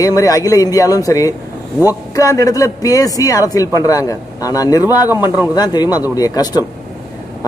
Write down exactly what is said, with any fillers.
அதே மாதிரி அகில இந்தியாவிலும் சரி உட்கார்ந்த இடத்துல பேசி அரசியல் பண்றாங்க. ஆனா நிர்வாகம் பண்றவங்க தான் தெரியுமா அதோடைய கஷ்டம்.